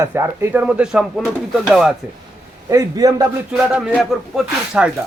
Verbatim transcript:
আছে আর এটার মধ্যে সম্পূর্ণ পিতল দেওয়া আছে। এই বিএমডব্লিউ চুলাটা মিয়াকোর প্রচুর চাহিদা।